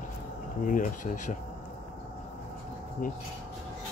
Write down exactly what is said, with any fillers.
Вы меня все еще.